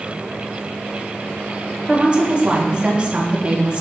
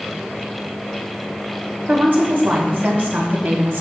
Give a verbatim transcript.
For once in his life, Zenith's son had made a mistake.